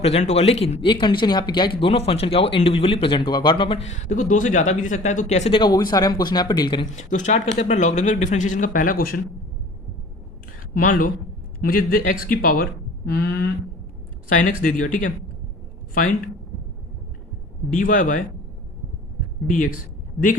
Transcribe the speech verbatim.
Present होगा, लेकिन एक कंडीशन यहाँ पे क्या है कि दोनों फंक्शन क्या होगा, इंडिविजुअली प्रेजेंट होगा। Got my point. देखो दो से ज्यादा भी दे सकता है, तो कैसे देगा वो भी सारे हम क्वेश्चन यहाँ पे डील करेंगे। तो स्टार्ट करते हैं अपना लॉगरिथमिक डिफरेंशिएशन का पहला क्वेश्चन। मान लो मुझे दे एक्स की पावर साइन एक्स दे दिया, ठीक है। Find D Y bye D x. देख